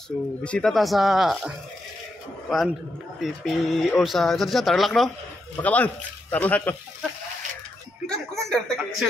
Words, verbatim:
So, bisita ta sa pan P P O sa sa Tarlac no? Baka ba? Tarlac. Commander, take